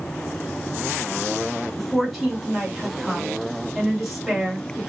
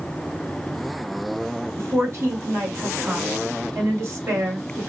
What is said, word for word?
The fourteenth night had come, and in despair he